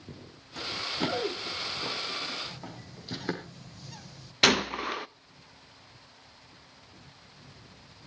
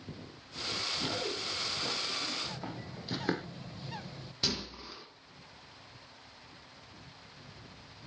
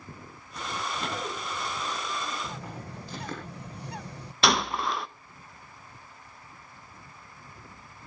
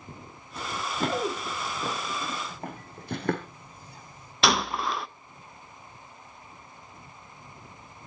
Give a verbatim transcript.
(no speech)